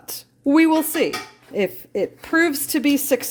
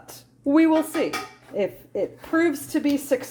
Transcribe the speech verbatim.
we will see if it proves to be successful.